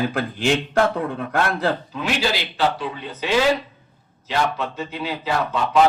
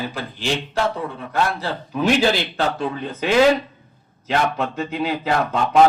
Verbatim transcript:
पण एकता तोडू नका. जर तुम्ही जर एकता तोडली असेल, ज्या पद्धतीने त्या बापा